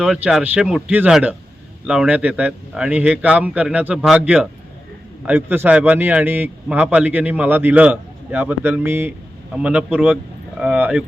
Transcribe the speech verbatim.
जवळ चारशे मोठी झाडं लावण्यात येत आहेत आणि हे काम करण्याचं भाग्य आयुक्त साहेबांनी आणि महापालिकेने मला दिलं, याबद्दल मी मनपूर्वक आयुक्त